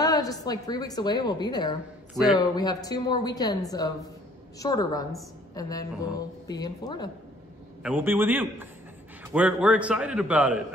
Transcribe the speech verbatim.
Uh, just like three weeks away, we'll be there. So We're... we have two more weekends of shorter runs, and then mm-hmm. we'll be in Florida. And we'll be with you. We're, we're excited about it.